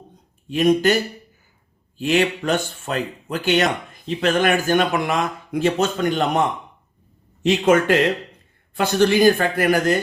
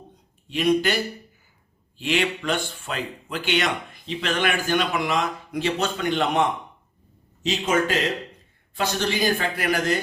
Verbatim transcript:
Into ஏ plus five. ஓகேயா? இப்போ இதெல்லாம் எடுத்து என்ன பண்ணலாம், இங்கே போஸ்ட் பண்ணிடலாமா? ஈக்குவல் டு ஃபஸ்ட் இது லீனியர் ஃபேக்டர் என்னது,